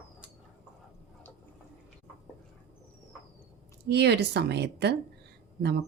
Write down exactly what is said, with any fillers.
ഈ ഒരു സമയത്ത് നമുക്ക്